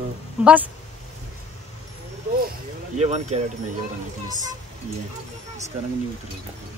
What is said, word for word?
बस ये one carat में ये प्लीज, ये इसका रंग नहीं उतरेगा।